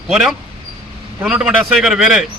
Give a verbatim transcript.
కోరాం. ఇక్కడ ఉన్నటువంటి ఎస్ఐ గారు వేరే